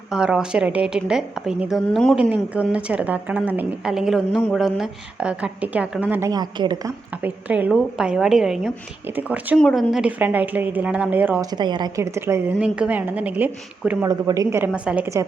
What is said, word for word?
Roast ready ആയിട്ടുണ്ട്. അപ്പോൾ ഇനി ഇതൊന്നും കൂടി നിങ്ങൾക്ക് ഒന്ന് ചെറുതാക്കണം എന്നുണ്ടെങ്കിൽ അല്ലെങ്കിൽ ഒന്നും കൂടെ ഒന്ന് കട്ടിക്കാക്കണം എന്നുണ്ടെങ്കിൽ ആക്കിയെടുക്കാം. അപ്പോൾ ഇത്രയേ ഉള്ളൂ, പരിപാടി കഴിഞ്ഞു. ഇത് കുറച്ചും കൂടെ ഒന്ന് ഡിഫറെൻ്റ് ആയിട്ടുള്ള രീതിയിലാണ് നമ്മൾ ഈ റോസ്റ്റ് തയ്യാറാക്കി എടുത്തിട്ടുള്ളത്. ഇത് നിങ്ങൾക്ക് വേണമെന്നുണ്ടെങ്കിൽ കുരുമുളക് പൊടിയും ഗരം മസാലയൊക്കെ ചേർത്ത്